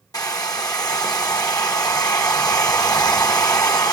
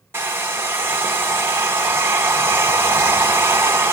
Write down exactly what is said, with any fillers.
(no speech)